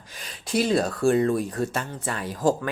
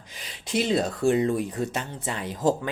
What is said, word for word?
ที่เหลือคือลุยคือตั้งใจหกไม่